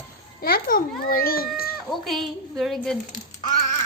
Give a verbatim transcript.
Not a bully. Okay, very good.